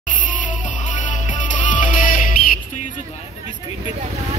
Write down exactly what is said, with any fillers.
दोस्तों ये जो गायब अभी स्क्रीन पे